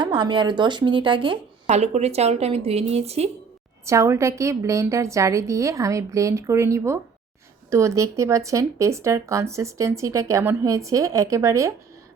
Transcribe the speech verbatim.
আমি আরও দশ মিনিট আগে ভালো করে চাউলটা আমি ধুয়ে নিয়েছি। চাউলটাকে ব্লেন্ডার জারে দিয়ে আমি ব্লেন্ড করে নিব। তো দেখতে পাচ্ছেন পেস্টটার কনসিস্টেন্সিটা কেমন হয়েছে, একেবারে